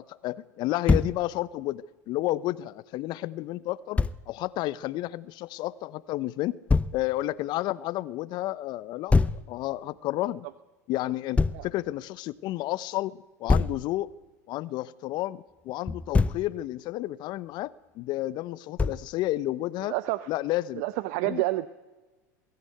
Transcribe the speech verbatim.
يعني لا، هي دي بقى شرط وجودها، اللي هو وجودها هتخليني احب البنت اكتر، او حتى هيخليني احب الشخص اكتر حتى لو مش بنت. آه، يقول لك العدم عدم وجودها آه، لا ه- هتكرهني. طب يعني إن- فكره ان الشخص يكون مؤصل وعنده ذوق وعنده احترام وعنده توقير للانسان اللي بيتعامل معاه، ده ده من الصفات الاساسيه اللي وجودها للاسف لا لازم. للاسف الحاجات دي قلت